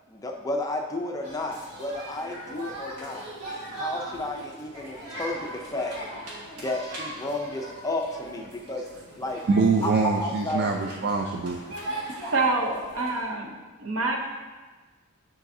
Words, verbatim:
Whether I do it or not, whether I do it or not, how should I even interpret the fact that she brought this up to me? Because, like, move on, I, she's not responsible. So, um, my